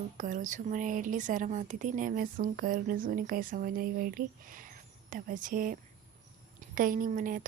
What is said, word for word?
કરું છું. મને એટલી શરમ આવતી હતી ને મેં શું કરું ને શું નહીં કંઈ સમજ નહીં પડી. તો પછી કંઈ નહીં, મને